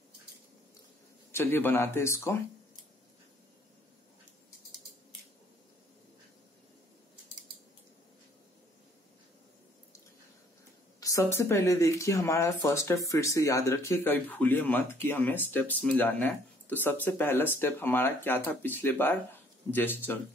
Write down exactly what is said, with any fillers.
चलिए बनाते इसको। सबसे पहले देखिए हमारा फर्स्ट स्टेप फिर से याद रखिए, कभी भूलिए मत कि हमें स्टेप्स में जाना है। तो सबसे पहला स्टेप हमारा क्या था पिछले बार, जेस्चर।